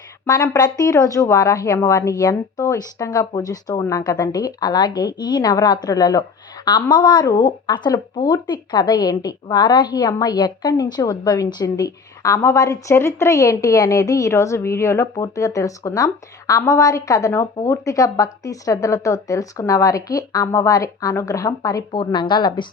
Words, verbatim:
మనం ప్రతిరోజు వారాహి అమ్మవారిని ఎంతో ఇష్టంగా పూజిస్తూ ఉన్నాం కదండి. అలాగే ఈ నవరాత్రులలో అమ్మవారు అసలు పూర్తి కథ ఏంటి, వారాహి అమ్మ ఎక్కడి నుంచి ఉద్భవించింది, అమ్మవారి చరిత్ర ఏంటి అనేది ఈరోజు వీడియోలో పూర్తిగా తెలుసుకుందాం. అమ్మవారి కథను పూర్తిగా భక్తి శ్రద్ధలతో తెలుసుకున్న వారికి అమ్మవారి అనుగ్రహం పరిపూర్ణంగా లభిస్తుంది.